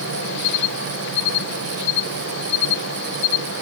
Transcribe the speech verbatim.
(no speech)